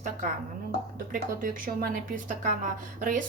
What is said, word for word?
стакана. Ну, до прикладу, якщо в мене пів стакана рису,